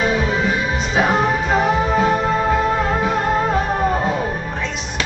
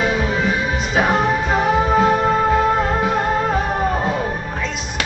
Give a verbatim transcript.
Stone Cold.